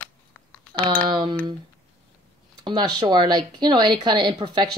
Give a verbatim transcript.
Um, I'm not sure, like, you know, any kind of imperfection